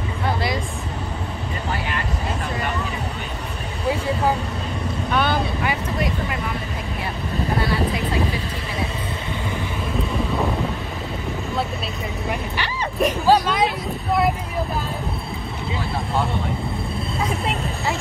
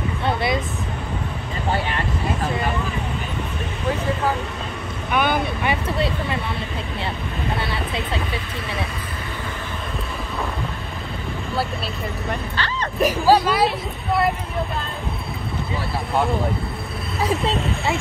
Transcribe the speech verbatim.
Oh, there's... If I actually have where's your car? Um, I have to wait for my mom to pick me up. And then that takes like fifteen minutes. I'm like the main character right here. Ah! My mind is far under real guys. You're like not popular. I think... I